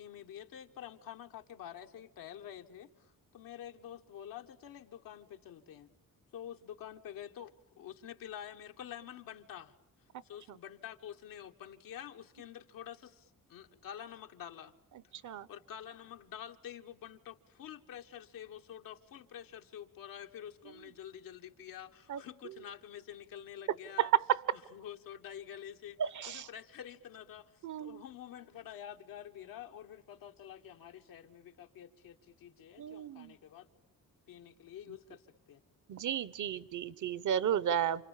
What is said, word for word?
में भी है। तो एक बार हम खाना खा के बाहर ऐसे ही टहल रहे थे तो मेरा एक दोस्त बोला अच्छा चल एक दुकान पे चलते हैं। तो उस दुकान पे गए तो उसने पिलाया मेरे को लेमन बंटा। तो उस बंटा को उसने ओपन किया, उसके अंदर थोड़ा सा काला नमक डाला। अच्छा। और काला नमक डालते ही वो बंटा फुल प्रेशर से, वो सोडा फुल प्रेशर से ऊपर आया। फिर उसको हमने जल्दी जल्दी पिया। कुछ नाक में से निकलने लग गया वो सोडा ही गले से, क्योंकि प्रेशर इतना था। तो वो मोमेंट बड़ा यादगार भी रहा। और फिर पता चला कि हमारे शहर में भी काफी अच्छी अच्छी चीजें हैं जो हम खाने के बाद पीने के लिए यूज कर सकते हैं। जी जी जी जी जरूर।